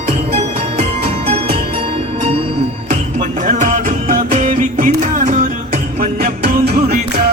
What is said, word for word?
മഞ്ഞളാടുന്ന ദേവിക്ക് ഞാനൊരു മഞ്ഞപ്പൂങ്കുറി